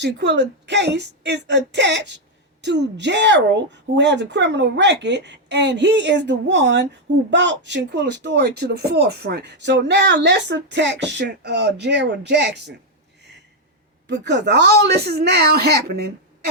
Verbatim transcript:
to Quilla's case is attached to Gerald, who has a criminal record, and he is the one who brought Shanquilla's story to the forefront. So now let's attack uh, Gerald Jackson, because all this is now happening